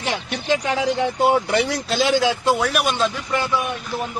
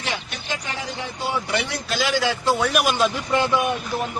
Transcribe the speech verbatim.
cricket ಆಡೋರಿಗಾಯ್ತು, driving ಕಲಿಯೋರಿಗಾಯ್ತು ಒಳ್ಳೆ ಒಂದು ಅಭಿಪ್ರಾಯದ ಇದು ಒಂದು